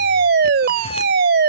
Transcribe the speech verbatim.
(no speech)